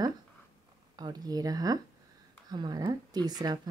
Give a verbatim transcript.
और ये रहा हमारा तीसरा